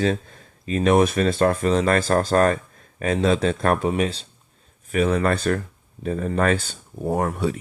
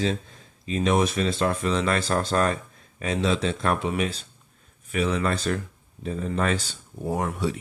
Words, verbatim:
You know it's finna start feeling nice outside, and nothing compliments feeling nicer than a nice warm hoodie.